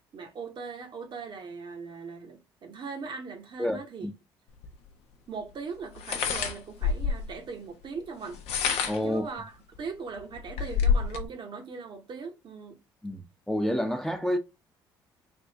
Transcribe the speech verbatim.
mà ô tê á, ô tê là, là, là, là làm thêm á anh, làm thêm á yeah. thì một tiếng là cũng phải là cũng phải trả tiền một tiếng cho mình. Ồ. Chứ uh, tiếng cũng là cũng phải trả tiền cho mình luôn chứ đừng nói chỉ là một tiếng. Ừ. Ồ vậy là nó khác với